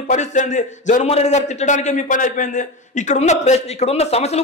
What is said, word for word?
పరిస్థితి ఏంది? జగన్మోహన్ రెడ్డి గారు తిట్టడానికే మీ పని అయిపోయింది. ఇక్కడ ఉన్న ప్రశ్న ఇక్కడ ఉన్న సమస్యలు